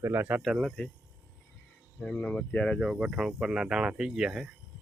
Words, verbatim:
પેલા સાટેલ નથી એમને અત્યારે જો ગોઠણ ઉપરના દાણા થઈ ગયા છે।